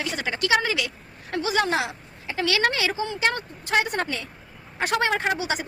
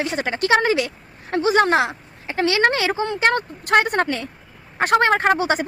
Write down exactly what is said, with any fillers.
বিশ হাজার টাকা কি কারণে দিবে আমি বুঝলাম না। একটা মেয়ের নামে এরকম কেন ছড়াইতেছেন আপনি? আর সবাই আমার খারাপ বলতেছে।